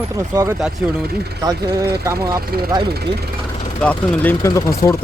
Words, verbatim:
स्वागत आहे आजच्या व्हिडिओमध्ये. कालचे कामं आपली राहिली होती तर आपण लिंकन पण सोडतो.